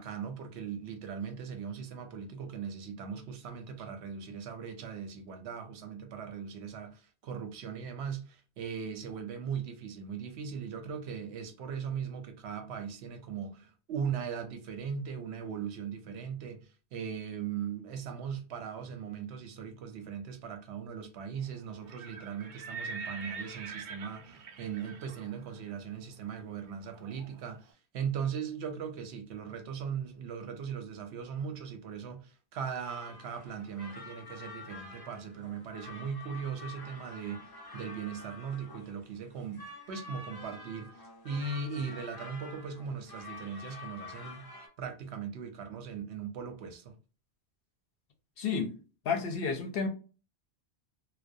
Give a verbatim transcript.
bacano porque literalmente sería un sistema político que necesitamos justamente para reducir esa brecha de desigualdad, justamente para reducir esa corrupción y demás, eh, se vuelve muy difícil, muy difícil y yo creo que es por eso mismo que cada país tiene como una edad diferente, una evolución diferente. Eh, estamos parados en momentos históricos diferentes para cada uno de los países. Nosotros literalmente estamos en pañales en sistema, en, pues teniendo en consideración el sistema de gobernanza política. Entonces yo creo que sí, que los retos son, los retos y los desafíos son muchos y por eso cada, cada planteamiento tiene que ser diferente, parce, pero me pareció muy curioso ese tema de, del bienestar nórdico y te lo quise con, pues como compartir y, y relatar un poco pues como nuestras diferencias que nos hacen prácticamente ubicarnos en, en un polo opuesto. Sí, parce, sí, es un tema